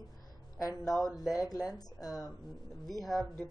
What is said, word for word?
And now leg length, um, we have